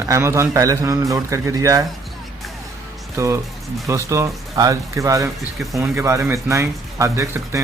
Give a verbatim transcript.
Amazon पहले से उन्होंने लोड करके दिया है। तो दोस्तों आज के बारे में इसके फ़ोन के बारे में इतना ही। आप देख सकते हैं